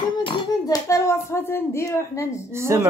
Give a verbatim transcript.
دابا دابا ندعطلوا وصفه تندير وحنا